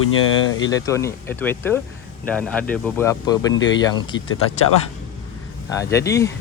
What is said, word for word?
punya electronic actuator dan ada beberapa benda yang kita touch up lah. Ha, jadi